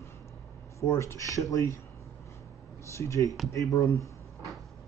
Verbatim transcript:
Forrest Shitley, C J Abram,